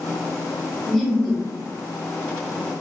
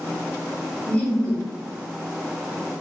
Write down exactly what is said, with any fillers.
Nyentuh.